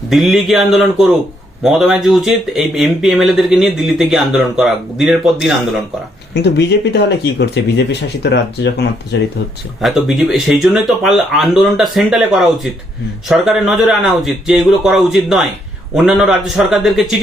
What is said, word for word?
দিল্লি গিয়ে আন্দোলন করুক, মমতা ব্যানার্জি উচিত এই এমপি এমএলএদেরকে নিয়ে দিল্লিতে গিয়ে আন্দোলন করা, দিনের পর দিন আন্দোলন করা। কিন্তু বিজেপি তাহলে কি করছে? বিজেপি শাসিত রাজ্য যখন অত্যাচারিত হচ্ছে, হয়তো বিজেপি সেই জন্যই তো আন্দোলনটা সেন্ট্রালে করা উচিত, সরকারের নজরে আনা উচিত যে এগুলো করা উচিত নয়। অন্যান্য রাজ্য সরকারদেরকে চিঠি